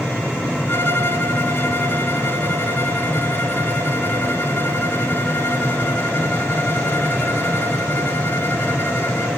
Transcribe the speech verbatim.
(no speech)